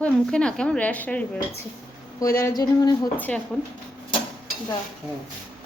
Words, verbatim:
ওই মুখে না কেমন র্যাশ র্যাশ বেরোচ্ছে, ওয়েদারের জন্য মনে হচ্ছে এখন। দা